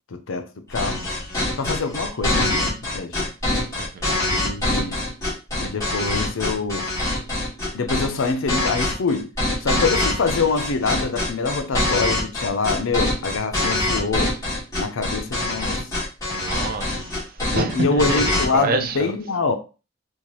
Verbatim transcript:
do teto do carro para fazer alguma coisa, entende? Depois eu, depois eu só entrei no carro e fui. Só que quando eu fui fazer uma virada da primeira rotatória que tinha lá, meu, a garrafinha voou na cabeça de nós. E eu olhei pro lado bem mal.